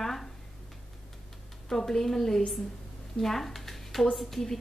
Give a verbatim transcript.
Probleme lösen. Ja? Positivität.